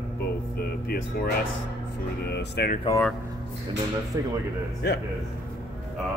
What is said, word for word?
both the P S four S for the standard car, and then let's take a look at this. Yeah. Yes.